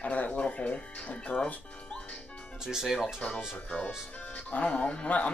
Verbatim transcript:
out of that little hole, like girls. So you're saying all turtles are girls? I don't know. I'm not, I'm